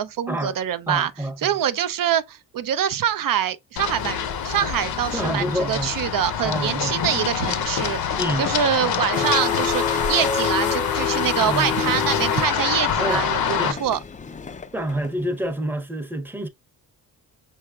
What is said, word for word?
风格的人吧，嗯嗯嗯、所以我就是我觉得上海上海蛮上海倒是蛮值得去的，很年轻的一个城市，嗯、就是晚上就是夜景啊，就就去那个外滩那边看一下夜景啊，也不错。上海这就叫什么？是是天。